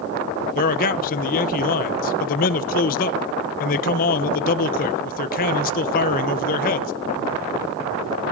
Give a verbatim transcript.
There are gaps in the Yankee lines, but the men have closed up, and they come on at the double quick with their cannon still firing over their heads.